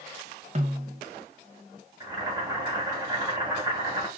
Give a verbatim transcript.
(no speech)